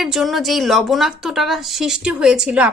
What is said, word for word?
জন্য যেই লবণাক্তটা সৃষ্টি হয়েছিল